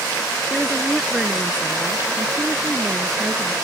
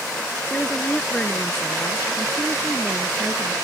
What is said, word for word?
There was a lamp burning inside, and two or three men present